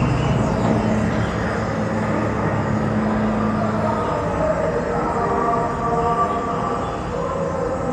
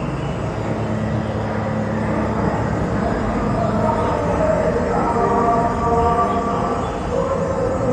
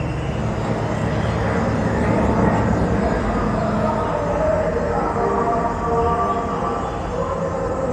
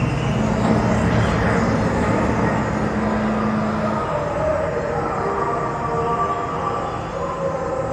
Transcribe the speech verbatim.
(no speech)